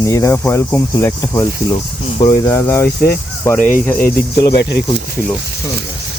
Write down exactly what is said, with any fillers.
এই জায়গায় ফয়েল কম ছিল, একটা ফয়েল ছিল, পরে ওই জায়গা হয়েছে, পরে এই এই দিকগুলো ব্যাটারি খুলতেছিল,